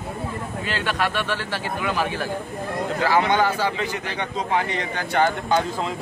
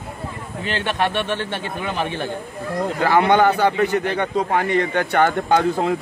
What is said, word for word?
तुम्ही एकदा खासदार झालेत ना की सगळं मार्गी लागेल. आम्हाला असं अपेक्षित आहे का तो पाणी येत्या चार ते पाच दिवसामध्ये